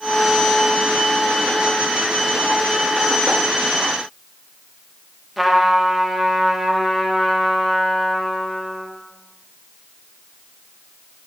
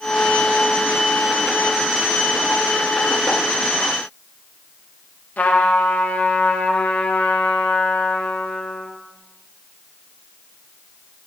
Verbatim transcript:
(no speech)